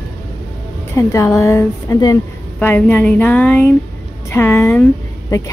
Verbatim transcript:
ten dollars, and then five ninety-nine, ten. The